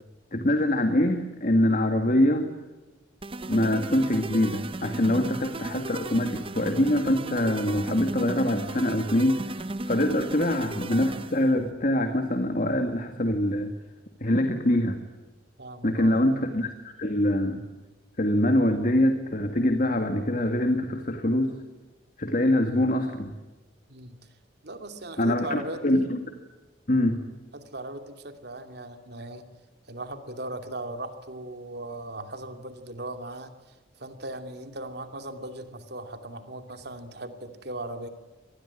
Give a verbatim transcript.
تتنازل عن ايه؟ ان العربية ما تكونش جديدة، عشان لو انت خدت حتى الاوتوماتيك وقديمة فانت لو حبيت تغيرها بعد سنة او اتنين فتقدر تبيعها بنفس السعر بتاعك مثلا او اقل حسب هلاكك ليها. لكن لو انت في في المانوال ديت تيجي تبيعها بعد كده غير ان انت تخسر فلوس مش هتلاقي لها زبون اصلا. لا بس يعني انا حاجات العربيات دي امم حاجات العربيات دي بشكل عام، يعني احنا ايه الواحد بيدور كده على راحته حسب البادجت اللي هو معاه. فانت يعني انت لو معاك مثلا بادجت مفتوحة كمحمود مثلا تحب تجيب عربية